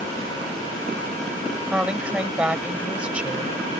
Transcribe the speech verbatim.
Carling sank back into his chair.